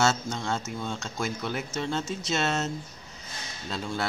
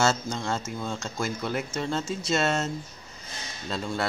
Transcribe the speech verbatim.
At ng ating mga ka-coin collector natin dyan, lalong